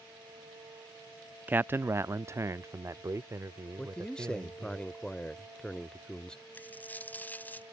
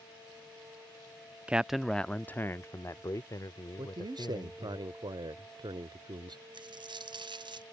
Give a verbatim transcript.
Captain Rattlin turned from that brief interview with a feeling. What do you say? Todd inquired, turning to Coombs.